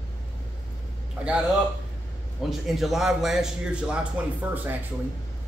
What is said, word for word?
I got up on, in July of last year, July twenty-first actually,